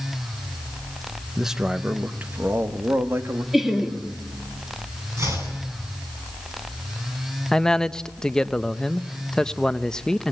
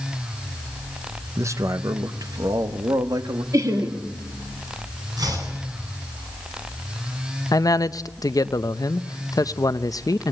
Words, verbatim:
This driver looked for all the world like a rookie. I managed to get below him, touched one of his feet, and